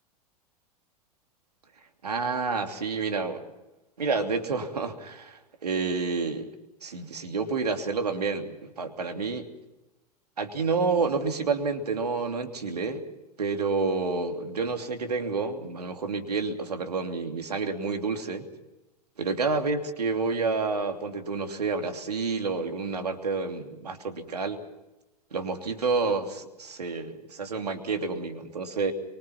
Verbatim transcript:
Ah, sí, mira, mira, de hecho, eh, si, si yo pudiera hacerlo también, pa- para mí, aquí no, no principalmente, no, no en Chile, pero yo no sé qué tengo, a lo mejor mi piel, o sea, perdón, mi, mi sangre es muy dulce, pero cada vez que voy a, ponte tú, no sé, a Brasil o alguna parte más tropical, los mosquitos se, se hacen un banquete conmigo, entonces...